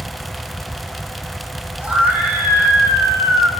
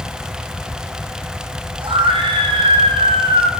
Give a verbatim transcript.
(no speech)